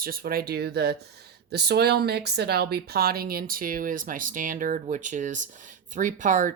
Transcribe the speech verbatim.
just what I do. The the soil mix that I'll be potting into is my standard, which is three parts